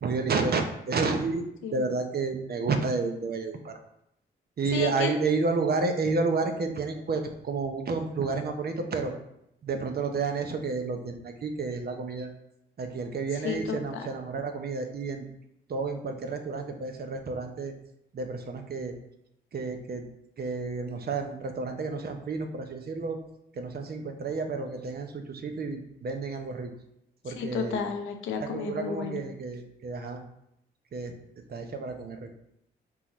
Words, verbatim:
Muy bonito. Ese sí, sí, de verdad que me gusta de, de Valledupar. Y Sí, hay- he que ido a lugares, he ido a lugares que tienen pues como muchos lugares más bonitos, pero de pronto no te dan eso que lo tienen aquí, que es la comida. Aquí el que viene sí, y se, ena- se total. enamora de la comida. Y en todo, en cualquier restaurante, puede ser restaurante de personas que, que, que, que no sean, restaurantes que no sean finos, por así decirlo, que no sean cinco estrellas, pero que tengan su chucito y venden algo rico. Sí, Porque total. Aquí la esta comida es cultura muy como buena. que, que, que, ajá, que está hecha para comer rico.